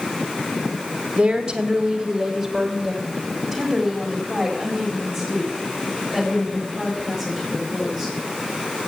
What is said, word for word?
There, tenderly, he laid his burden down. Tenderly, when he cried, uneven and steep, that in the hard passage for the hills.